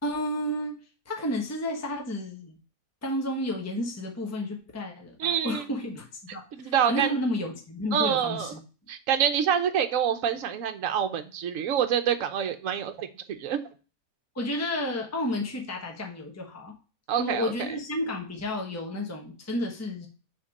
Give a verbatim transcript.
嗯，它可能是在沙子当中有岩石的部分去盖了吧，嗯、我我也不知道，不知道，反正他们那么有钱，他们会有方式。嗯感觉你下次可以跟我分享一下你的澳门之旅，因为我真的对港澳有蛮有兴趣的。我觉得澳门去打打酱油就好。OK 我我觉得 OK，香港比较有那种真的是